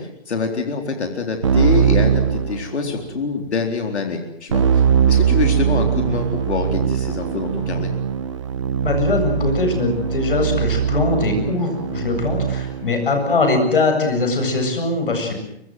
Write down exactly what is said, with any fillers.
Ça va t'aider en fait à t'adapter et à adapter tes choix surtout d'année en année, tu vois? Est-ce que tu veux justement un coup de main pour pouvoir organiser ces infos dans ton carnet? Bah, déjà, de mon côté, je note déjà ce que je plante et où je le plante, mais à part les dates et les associations, bah, je sais